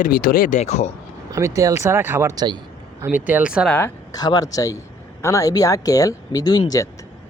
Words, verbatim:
এর ভিতরে দেখো, আমি তেল ছাড়া খাবার চাই, আমি তেল ছাড়া খাবার চাই। আনা এবি আকেল বিদুইন জেত,